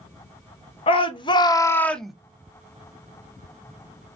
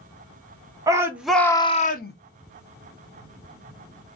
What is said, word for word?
Advance!